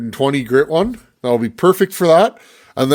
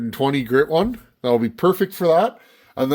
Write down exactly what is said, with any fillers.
twenty grit one. That'll be perfect for that.